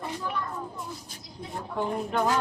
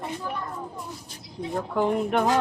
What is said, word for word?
চিরখণ্ড